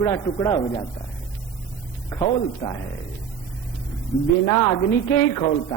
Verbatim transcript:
टुकड़ा टुकड़ा हो जाता है, खौलता है, बिना अग्नि के ही खौलता है।